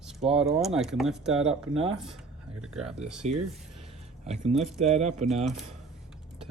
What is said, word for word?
Spot on. I can lift that up enough. I gotta grab this here. I can lift that up enough